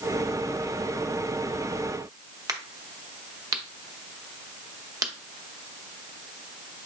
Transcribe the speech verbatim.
(no speech)